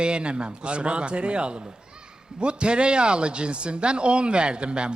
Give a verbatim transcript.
beğenemem. Kusura bakmayın. Armağan tereyağlı mı? Bu tereyağlı cinsinden on verdim ben.